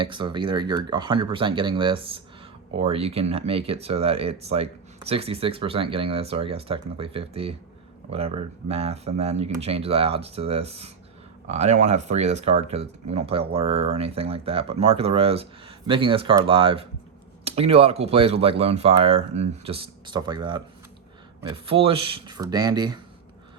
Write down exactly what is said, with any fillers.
mix of either you're one hundred percent getting this, or you can make it so that it's like sixty-six percent getting this, or I guess technically fifty, whatever, math, and then you can change the odds to this. Uh, I didn't want to have three of this card because we don't play a lure or anything like that, but Mark of the Rose, making this card live. You can do a lot of cool plays with like Lone Fire and just stuff like that. We have Foolish for Dandy.